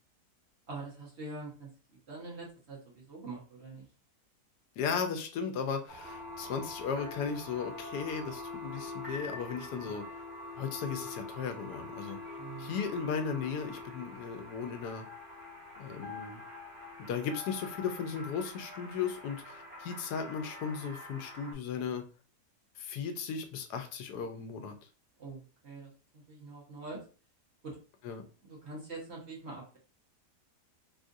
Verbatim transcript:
Aber das hast du ja im Prinzip dann in letzter Zeit sowieso gemacht, oder nicht? Ja, das stimmt, aber zwanzig Euro kann ich so okay, das tut 'n bisschen weh, aber wenn ich dann so heutzutage ist es ja teuer geworden. Also, Mhm. hier in meiner Nähe ich bin äh, wohne in 'ner ähm, da gibt's nicht so viele von diesen großen Studios und hier zahlt man schon so für 'n Studio seine vierzig bis achtzig Euro im Monat. Okay, das ist natürlich 'n Haufen Holz. Gut, Ja. du kannst jetzt natürlich mal abwägen.